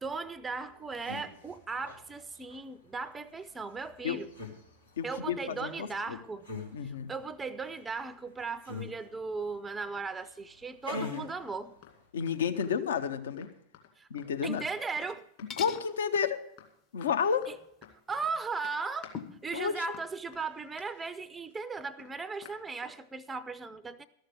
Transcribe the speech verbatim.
Donnie Darko é o ápice, assim, da perfeição. Meu filho, eu, eu, eu botei Donnie Darko, uhum. eu botei Donnie Darko pra família do meu namorado assistir, todo mundo amou. E ninguém entendeu nada, né, também? Não entendeu Entenderam. Nada. Como que entenderam? Vala? Aham! Uhum. E o José Arthur assistiu pela primeira vez e entendeu da primeira vez também. Eu acho que eles estavam prestando muita atenção.